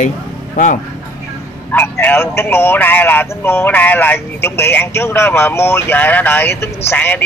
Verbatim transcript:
phải không? À, tính mua cái này là tính mua cái này là chuẩn bị ăn trước đó mà mua về nó đợi cái tính sẵn